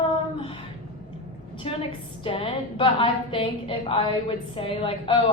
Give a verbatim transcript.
Um, to an extent, but I think if I would say like, oh,